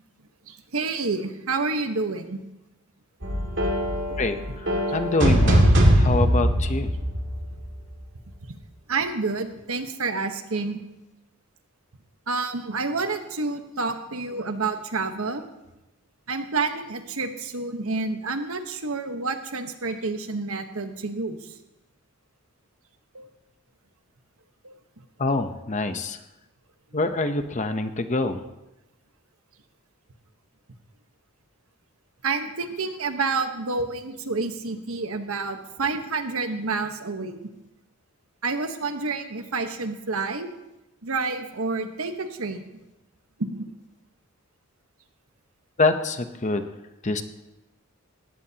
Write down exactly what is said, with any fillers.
Hey, how are you doing? Great. I'm doing well. How about you? I'm good. Thanks for asking. Um, I wanted to talk to you about travel. I'm planning a trip soon and I'm not sure what transportation method to use. Oh, nice. Where are you planning to go? I'm thinking about going to a city about five hundred miles away. I was wondering if I should fly, drive, or take a train. That's a good dis-